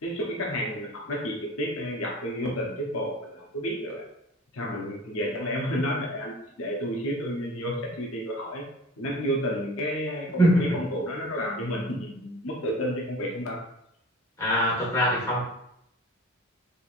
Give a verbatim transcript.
tiếp xúc với khách hàng mình học nói chuyện trực tiếp nên gặp cái vô tình cái bộ mình không có biết rồi sao mình về chẳng lẽ mình nói để anh để tôi xíu tôi vô ChatGPT tôi hỏi nó vô tình cái cái công cụ đó nó có làm cho mình mất tự tin trong công việc không ta? À, thực ra thì không.